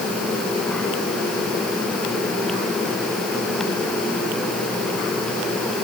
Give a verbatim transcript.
(no speech)